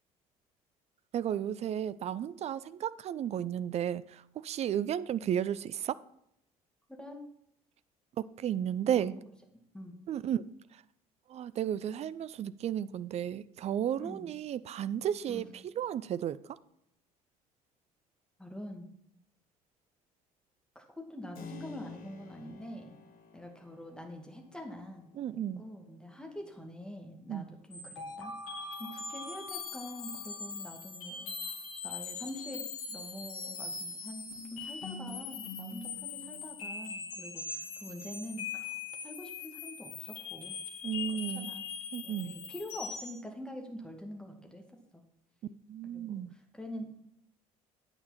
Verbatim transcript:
내가 요새 나 혼자 생각하는 거 있는데 혹시 의견 좀 들려줄 수 있어? 그래? 몇 개 있는데, 물어보자. 응. 응, 응. 아, 내가 요새 살면서 느끼는 건데, 응. 결혼이 반드시 응. 필요한 제도일까? 결혼. 그것도 나도 생각을 안 해본 건 아닌데, 내가 결혼, 나는 이제 했잖아. 응, 응, 했고, 근데 하기 전에 응. 나도 좀 그랬다. 음, 굳이 해야 될까? 그리고 나도 뭐, 나이 삼십 넘어가서 뭐 한, 좀 살다가, 나 혼자 편히 살다가, 그리고 그 문제는 그렇게 살고 싶은 사람도 없었고, 음, 그렇잖아. 응, 응. 필요가 없으니까 생각이 좀 덜 드는 것 같기도 했었어. 그리고 음. 그랬는데